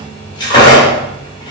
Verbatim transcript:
(no speech)